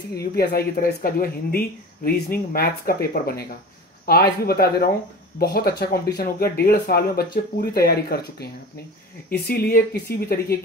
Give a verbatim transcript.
UPSI की तरह इसका जो है हिंदी, रीजनिंग, मैथ्स का पेपर बनेगा। आज भी बता दे रहा हूं, बहुत अच्छा कंपटीशन हो गया। डेढ़ साल में बच्चे पूरी तैयारी कर चुके हैं अपनी, इसीलिए किसी भी तरीके